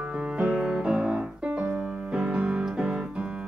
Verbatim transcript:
(no speech)